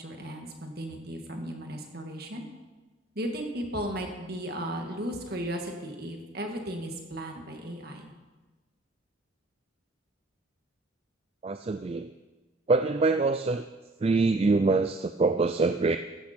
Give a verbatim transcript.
and spontaneity from human exploration? Do you think people might be uh, lose curiosity if everything is planned by A I? Possibly. But it might also free humans to focus on creativity